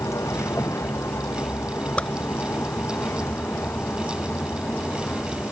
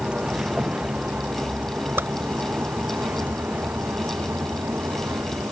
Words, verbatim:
(no speech)